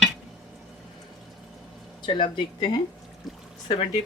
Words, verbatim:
चलो अब देखते हैं सेवेंटी